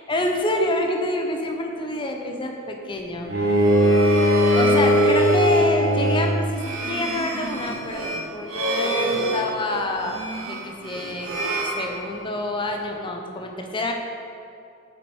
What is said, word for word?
En serio, a ver qué te digo que siempre tuve idea de que seas pequeño. O sea, creo que llegué a, sí, sí llegué a saber de una, pero tipo, yo estaba de que si en segundo año, no, como en tercera